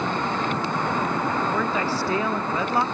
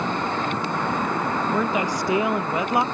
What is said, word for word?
Weren't I stale in wedlock?